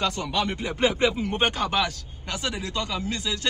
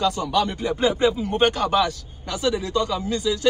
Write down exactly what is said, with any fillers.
That song, me play, play, play, move a cabash. That's so they talk and me say.